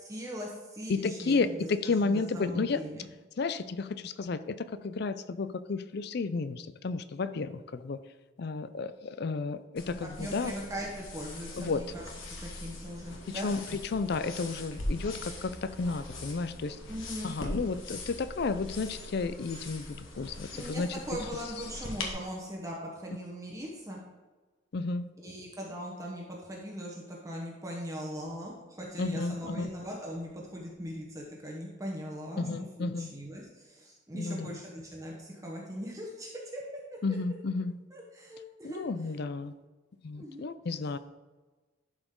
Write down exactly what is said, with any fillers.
И такие и такие моменты были. Но я, знаешь, я тебе хочу сказать, это как играет с тобой как и в плюсы, и в минусы. Потому что, во-первых, как бы, э, э, э, это как Как бы, не да, привыкает и пользуется, мне вот. кажется, таким тоже. Да? Причем, причем, да, это уже идет как, как так и надо, понимаешь? То есть, Мгм. ага, ну вот ты такая, вот значит я и этим и буду пользоваться. У Вот меня значит ты такое всё. было с бывшим мужем, он всегда подходил мириться, Мгм. и когда он там не подходил, я уже такая: "Не поняла". Хотя я Мгм. сама Мгм. виновата, он не подходит мириться. Я такая: "Не поняла, что Мгм. Мгм. случилось?" Ну Еще да. больше начинаю психовать и нервничать. Мгм. Мгм. Ну да. Вот. Ну, не знаю.